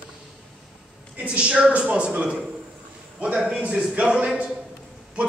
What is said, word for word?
It's a shared responsibility. What that means is government